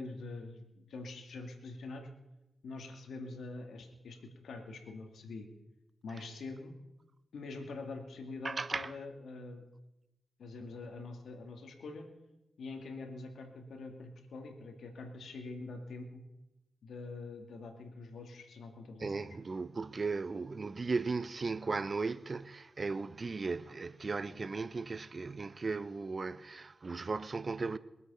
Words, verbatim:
de, então estejamos posicionados, nós recebemos a, este, este tipo de cartas, como eu recebi mais cedo, mesmo para dar possibilidade para uh, fazermos a, a, nossa, a nossa escolha e encaminharmos a carta para, para Portugal e para que a carta chegue ainda a tempo da, da data em que os votos serão contabilizados. É, do, porque o, no dia vinte e cinco à noite é o dia, teoricamente, em que, as, em que o, os votos são contabilizados.